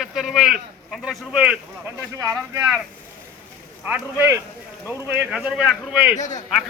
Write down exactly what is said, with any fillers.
रुपये पंधराशे रुपये पंधराशे हजार आठ रुपये नऊ रुपये एक हजार रुपये अकरा रुपये अकरा